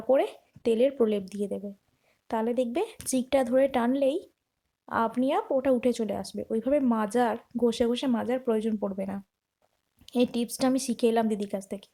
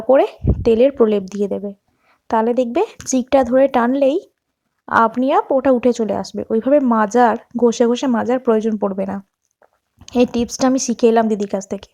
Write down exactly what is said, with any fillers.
করে তেলের প্রলেপ দিয়ে দেবে। তাহলে দেখবে চিকটা ধরে টানলেই আপনি আপ ওটা উঠে চলে আসবে। ওইভাবে মাজার ঘষে ঘষে মাজার প্রয়োজন পড়বে না। এই টিপসটা আমি শিখে এলাম দিদির কাছ থেকে।